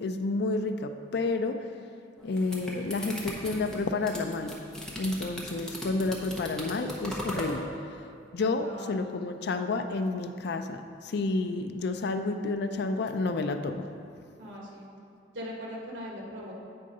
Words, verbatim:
es muy rica, pero eh, la gente tiende a prepararla mal. Entonces, cuando la preparan mal, es horrible. Yo solo como changua en mi casa. Si yo salgo y pido una changua, no me la tomo. Ah, sí. Yo recuerdo que una vez me probó